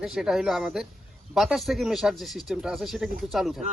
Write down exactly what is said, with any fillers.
সেটা হলো আমাদের বাতাস থেকে মেশার যে সিস্টেমটা আছে সেটা কিন্তু চালু থাকে।